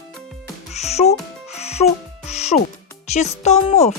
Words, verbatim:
Шу, шу, шу. Чистомовці.